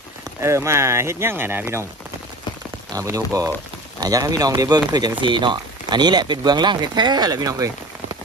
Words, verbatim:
เออมาเฮ็ดยังไงนะพี่น้องอ่าบรรยากาศอยากให้พี่น้องได้เบิ่งคือจังซี่เนาะอันนี้แหละเป็นเบื้องหลังแท้ๆแหละพี่น้องเอ้ย